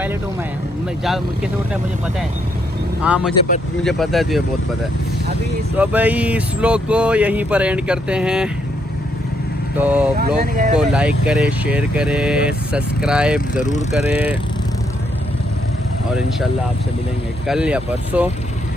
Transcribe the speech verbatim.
Pilot हूँ मैं, मैं कैसे उड़ता है मुझे पता है। हाँ मुझे पत, मुझे पता है, तुझे बहुत पता है। अभी तो भाई इस व्लॉग को यहीं पर एंड करते हैं। तो व्लॉग को लाइक करें, शेयर करें, सब्सक्राइब ज़रूर करें और इंशाल्लाह आपसे मिलेंगे कल या परसों।